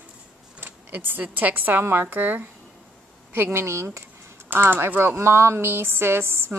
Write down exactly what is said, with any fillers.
It's the textile marker, pigment ink. Um, I wrote mom, me, sis,